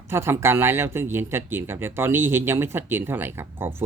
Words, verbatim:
ถ้าทำการไลฟ์แล้วถึงเห็นชัดเจนครับแต่ตอนนี้เห็นยังไม่ชัดเจนเท่าไหร่ครับขอบ